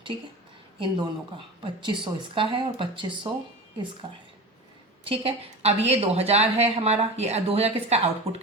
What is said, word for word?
ठीक है, इन दोनों का पच्चीस सौ इसका है और पच्चीस सौ इसका है। ठीक है, अब ये दो हज़ार है हमारा, ये दो हज़ार किसका आउटपुट